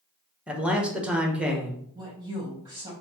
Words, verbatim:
At last the time came.